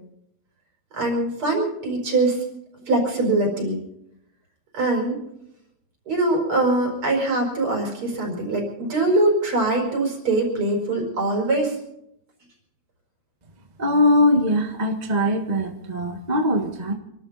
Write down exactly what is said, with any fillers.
and fun teaches flexibility. And you know, uh, I have to ask you something. Like, do you try to stay playful always? Oh, yeah, I try, but uh, not all the time.